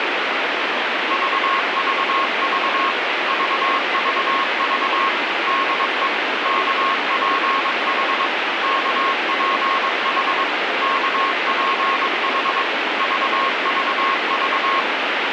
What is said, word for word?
(no speech)